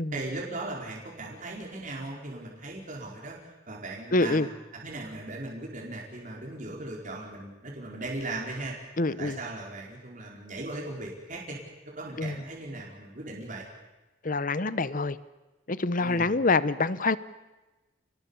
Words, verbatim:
Thì lúc đó là bạn có cảm thấy như thế nào hông khi mà mình thấy cơ hội đó và bạn Ừm, ừm. làm làm thế nào nè để mình quyết định nè khi mà đứng giữa cái lựa chọn là mình nói chung là mình đang đi làm đi ha, Ừm, tại ừm. sao là bạn nói chung là mình nhảy qua cái công việc khác đi, lúc đó mình Ừm. cảm thấy như nào mà mình quyết định như vậy? Lo lắng lắm bạn ơi, nói chung lo Ừm. lắng và mình băn khoăn.